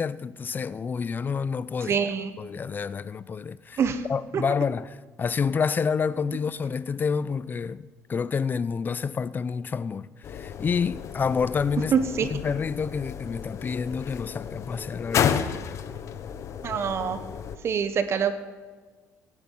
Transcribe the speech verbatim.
Entonces, uy, yo no, no podría, no Sí. podría, de verdad que no podría. Ah, Bárbara, ha sido un placer hablar contigo sobre este tema porque creo que en el mundo hace falta mucho amor. Y amor también es el Sí. perrito que, que me está pidiendo que lo saque a pasear ahorita. No. Sí, sácalo